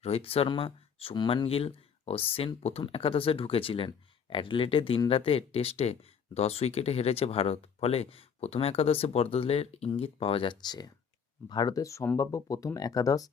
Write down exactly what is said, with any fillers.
রোহিত শর্মা, শুভমান গিল, অশ্বিন প্রথম একাদশে ঢুকেছিলেন। অ্যাডিলেডে দিনরাতে টেস্টে দশ উইকেটে হেরেছে ভারত, ফলে প্রথম একাদশে বদলের ইঙ্গিত পাওয়া যাচ্ছে। ভারতের সম্ভাব্য প্রথম একাদশ